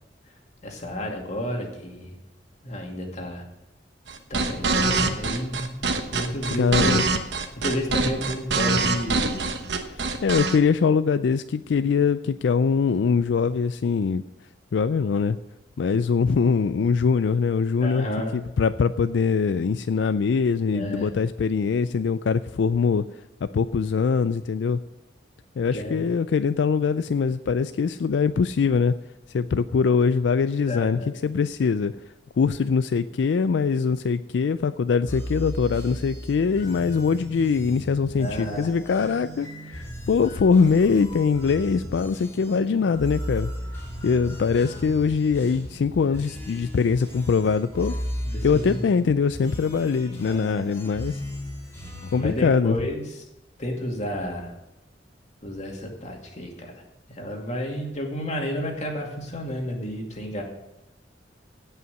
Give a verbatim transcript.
essa área agora, que ainda está tá é, eu queria achar um lugar desse que queria, que quer um, um jovem assim, jovem não, né? Mas um, um, um júnior, né? Um júnior uhum. que, que, para poder ensinar mesmo, é. botar experiência, entendeu? Um cara que formou há poucos anos, entendeu? Eu acho é. que eu queria estar num lugar assim, mas parece que esse lugar é impossível, né? Você procura hoje vaga de design, é. o que, que você precisa? Curso de não sei o que, mais não sei o que, faculdade não sei o que, doutorado não sei o que, e mais um monte de iniciação científica. É. Você vê, caraca, pô, formei, tem inglês, pá, não sei o que, vale de nada, né, cara? Eu, parece que hoje, aí, cinco anos de, de experiência comprovada, pô, eu até tenho, entendeu? Eu sempre trabalhei né, na área, mas complicado. Mas depois, tenta usar, usar essa tática aí, cara. Ela vai, de alguma maneira, vai acabar funcionando ali, sem enganar.